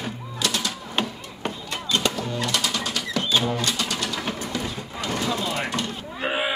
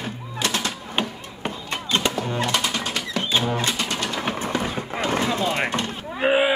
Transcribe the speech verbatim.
Come on.